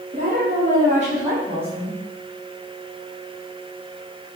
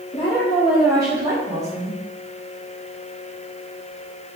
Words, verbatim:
I don't know whether I should like Wilson.